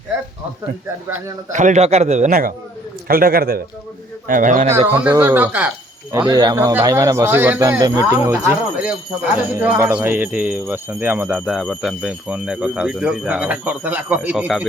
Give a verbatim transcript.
খালি ঢকার দেবে না কଣ খালি ঢକାর দেବେ ଭାଇମାନେ ଦେଖନ୍ତୁ ଏଠି ଆମ ଭାଇମାନେ ବସି ବର୍ତ୍ତମାନ ପାଇଁ ମିଟିଂ ହେଉଛି ବଡ଼ ଭାଇ ଏଠି ବସିଛନ୍ତି ଆମ ଦାଦା ବର୍ତ୍ତମାନ ପାଇଁ ଫୋନରେ କଥା ହେଉଛନ୍ତି ଯାହା କକା